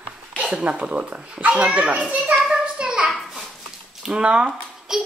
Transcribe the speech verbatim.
Syp na podłodze. Jeszcze na dywan. No.